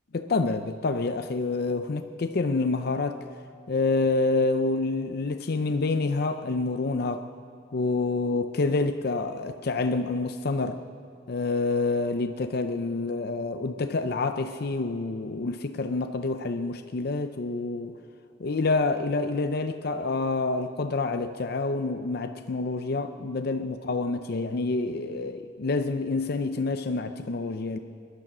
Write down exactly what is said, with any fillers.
بالطبع بالطبع يا أخي، هناك كثير من المهارات آه، التي من بينها المرونة، وكذلك التعلم المستمر آه، للذكاء ال- والذكاء العاطفي والفكر النقدي وحل المشكلات و- وإلى إلى إلى ذلك آه، القدرة على التعاون مع التكنولوجيا بدل مقاومتها. يعني آه، لازم الإنسان يتماشى مع التكنولوجيا.